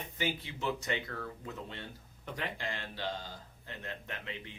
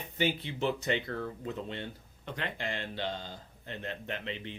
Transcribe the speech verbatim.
think you book Taker with a win. Okay. And uh, and that, that may be